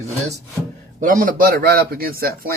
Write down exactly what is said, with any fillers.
It is, but I'm going to butt it right up against that flame.